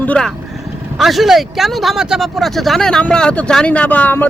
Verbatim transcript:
বন্ধুরা আসলে কেন ধামাচাপা পড়াচ্ছে জানেন? আমরা হয়তো জানি না বা আমরা